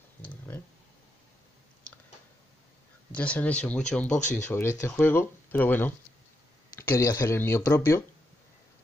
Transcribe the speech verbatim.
¿Ves? Ya se han hecho muchos unboxings sobre este juego, pero bueno, quería hacer el mío propio.